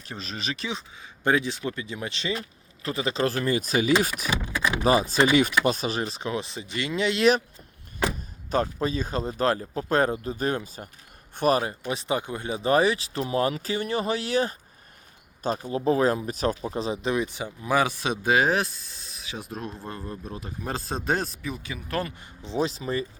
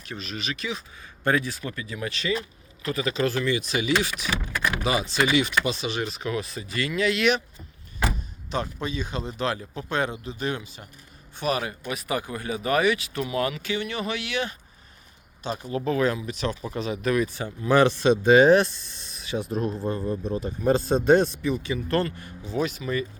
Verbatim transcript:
Жижиків, переді склопідіймачі. Тут, я так розумію, це ліфт. Да, це ліфт пасажирського сидіння є. Так, поїхали далі. Попереду дивимося. Фари ось так виглядають, туманки в нього є. Так, лобовий я обіцяв показати. Дивіться, Mercedes. Зараз другу виберу так. Mercedes Pilkington восьмий